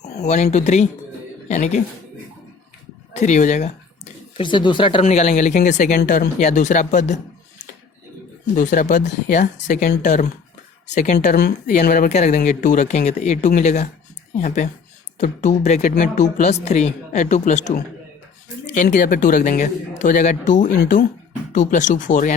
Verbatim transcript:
One into three यानी कि three हो जाएगा। फिर से दूसरा टर्म निकालेंगे, लिखेंगे सेकेंड टर्म या दूसरा पद, दूसरा पद या second term. Second term N बराबर क्या रख देंगे, टू रखेंगे तो ए टू मिलेगा यहाँ पे। तो टू ब्रैकेट में two plus three, two plus two, N की जगह पे टू रख देंगे तो हो जाएगा two into two plus two four.